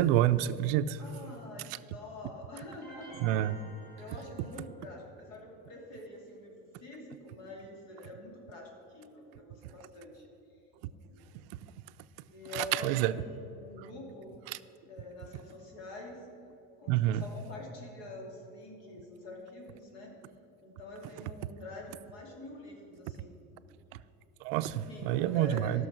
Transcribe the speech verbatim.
do ônibus, você acredita? Ai, que dó. É. Eu acho muito prático, apesar de eu preferir assim, o livro físico, mas é é muito prático o Kindle. Eu gostei bastante. E Pois é. é, um grupo é, nas redes sociais, onde o pessoal Uhum. compartilha os links, os arquivos, né? Então eu tenho um drive com mais de mil livros, assim. Nossa, aí é E bom demais. é,